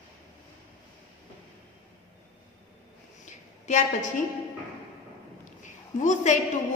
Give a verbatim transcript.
ત્યાર પછી વુ said to